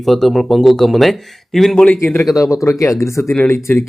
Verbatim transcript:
ഫാത്ത് നമ്മൾ പങ്കുവെക്കാൻ പോകുന്നത് നിവിൻ പോളി കേന്ദ്ര കഥാപാത്രമൊക്കെ അഗ്രസത്തിൽ എളിച്ചിരിക്കും.